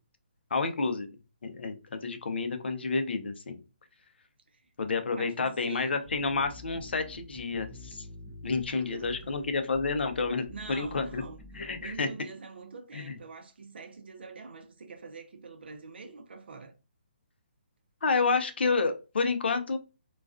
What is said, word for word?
All inclusive, é, tanto de comida quanto de bebida, assim. Poder aproveitar Nossa, bem, mas sim. assim, no máximo uns sete dias. Vinte e um dias, eu acho que eu não queria fazer, não, pelo menos por Não, enquanto. não. vinte e um dias é muito tempo. Eu acho que sete dias é o ideal. Mas você quer fazer aqui pelo Brasil mesmo ou pra fora? Ah, eu acho que, eu- por enquanto.